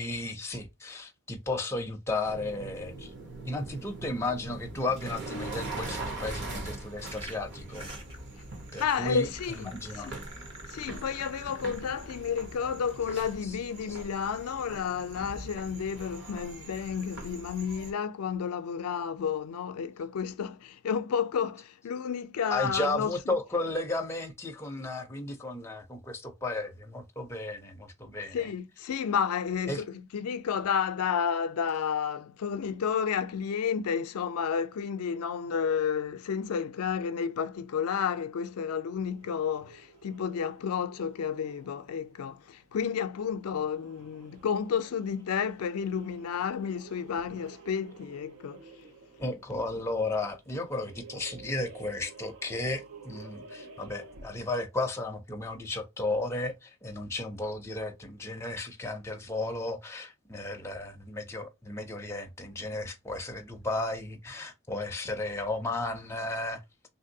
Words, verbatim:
Sì, sì, ti posso aiutare. Innanzitutto immagino che tu abbia un attimo idea di quali sono i paesi del sud-est asiatico, per Ah, eh, cui sì, immagino. sì, sì, poi avevo contatti, mi ricordo, con l'A D B di Milano, la- l'Asian Development Bank di Manila, quando lavoravo, no? Ecco, questo è un poco Hai l'unica già nozione. avuto collegamenti con, eh, quindi con, eh, con questo paese, molto bene, molto bene. Sì, sì, ma eh, E s- ti dico da, da- da fornitore a cliente, insomma, quindi non, eh, senza entrare nei particolari, questo era l'unico tipo di approccio che avevo, ecco. Quindi appunto mh, conto su di te per illuminarmi sui vari aspetti, ecco. Ecco, allora, io quello che ti posso dire è questo, che mh, vabbè, arrivare qua saranno più o meno diciotto ore e non c'è un volo diretto, in genere si cambia il volo nel, nel Medio, nel Medio Oriente, in genere può essere Dubai, può essere Oman,